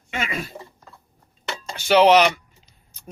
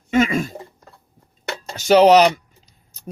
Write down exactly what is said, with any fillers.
so, um,